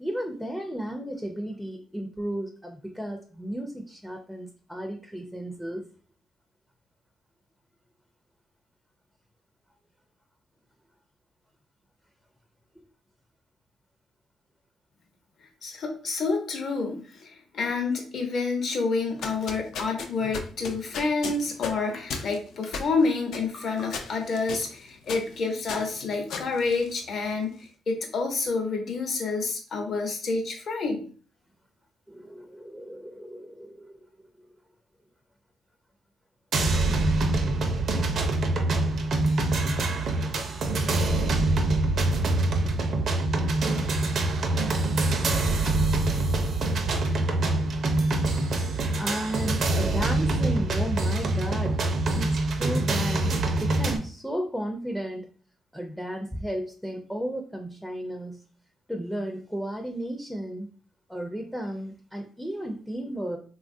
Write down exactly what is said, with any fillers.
Even their language ability improves uh, because music sharpens auditory senses. So, so true. And even showing our artwork to friends or like performing in front of others, it gives us like courage and it also reduces our stage fright. And dancing, oh my god, kids who dance become so confident. A dance helps them overcome shyness, to learn coordination, or rhythm, and even teamwork.